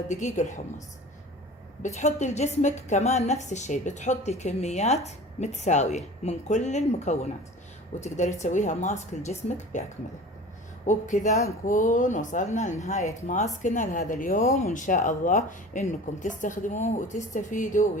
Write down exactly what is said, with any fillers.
دقيق الحمص. بتحطي لجسمك كمان نفس الشيء، بتحطي كميات متساوية من كل المكونات، وتقدري تسويها ماسك لجسمك بأكمله. وبكذا نكون وصلنا لنهاية ماسكنا لهذا اليوم، وإن شاء الله إنكم تستخدموه وتستفيدوا.